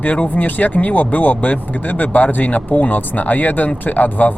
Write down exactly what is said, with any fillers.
Również jak miło byłoby, gdyby bardziej na północ na A jeden czy A dwa